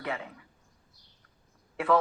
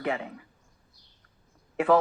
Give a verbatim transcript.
getting. If